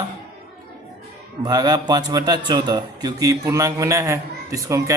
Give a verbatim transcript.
भागा पाँच बटा चौदह, क्योंकि पूर्णांक में न है तो इसको हम क्या